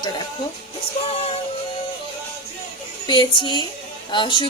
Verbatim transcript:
দেখো পেয়েছি